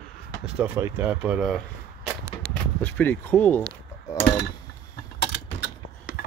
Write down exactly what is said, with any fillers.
and stuff like that. But uh, it's pretty cool. Um,